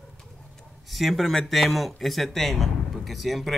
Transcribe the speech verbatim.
siempre metemos ese tema, porque siempre